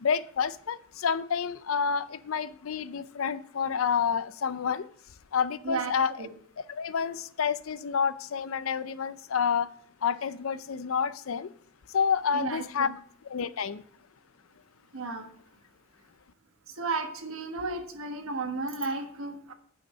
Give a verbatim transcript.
breakfast, but sometime uh, it might be different for uh, someone, uh, because Yeah, uh, actually. everyone's taste is not same, and everyone's uh, uh, taste buds is not same. So uh, Yeah, this actually. happens anytime. Yeah. So actually, you know, it's very normal. Like,